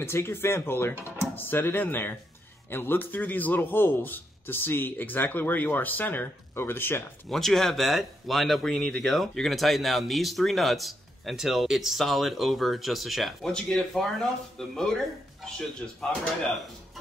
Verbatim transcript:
Take your fan puller, set it in there, and look through these little holes to see exactly where you are center over the shaft. Once you have that lined up where you need to go, you're gonna tighten down these three nuts until it's solid over just the shaft. Once you get it far enough, the motor should just pop right out.